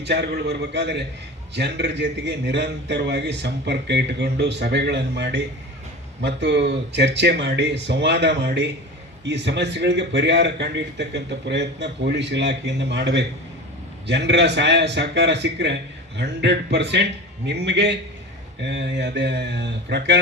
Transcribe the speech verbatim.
ವಿಚಾರಗಳು ಬರಬೇಕಾದ್ರೆ ಜನರ ಜೊತೆಗೆ ನಿರಂತರವಾಗಿ ಸಂಪರ್ಕ ಇಟ್ಟುಕೊಂಡು ಸಭೆಗಳನ್ನು ಮಾಡಿ ಮತ್ತು ಚರ್ಚೆ ಮಾಡಿ ಸಂವಾದ ಮಾಡಿ ಈ ಸಮಸ್ಯೆಗಳಿಗೆ ಪರಿಹಾರ ಕಂಡುಹಿಡ್ತಕ್ಕಂಥ ಪ್ರಯತ್ನ ಪೊಲೀಸ್ ಇಲಾಖೆಯಿಂದ ಮಾಡಬೇಕು. ಜನರ ಸಹಾಯ ಸಹಕಾರ ಸಿಕ್ಕರೆ ಹಂಡ್ರೆಡ್ ಪರ್ಸೆಂಟ್ ನಿಮಗೆ ಅದೇ ಪ್ರಕರಣ